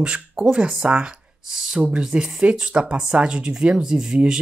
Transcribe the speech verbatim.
Vamos conversar sobre os efeitos da passagem de Vênus e Virgem